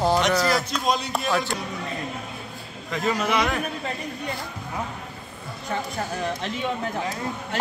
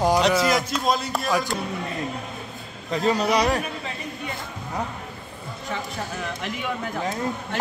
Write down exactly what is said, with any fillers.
और अच्छी अच्छी बॉलिंग की है, अच्छी मजा आ रहा है। अली और मैं